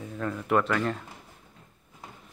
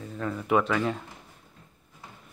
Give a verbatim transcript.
ตรวจอะไรเนี่ย